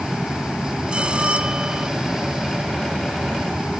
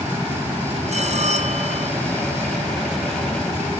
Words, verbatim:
(no speech)